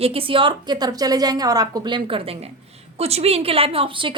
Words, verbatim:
ये किसी और के तरफ चले जाएंगे और आपको ब्लेम कर देंगे। कुछ भी इनके लाइफ में ऑब्स्टिकल